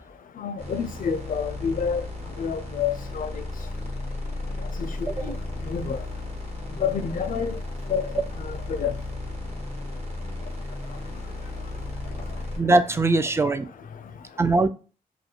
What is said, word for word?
Uh, very safe. Uh, beware, beware of the surroundings. As it should be anywhere. But we never felt uh, better. That's reassuring. I'm all